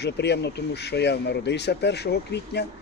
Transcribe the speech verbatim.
Дуже приємно, тому що я народився першого квітня.